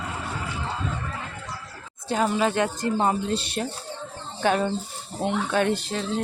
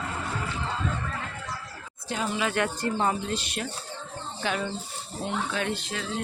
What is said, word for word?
আমরা যাচ্ছি মহাবলেশ্বর, কারণ ওমকারেশ্বরে